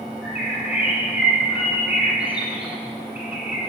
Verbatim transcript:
(no speech)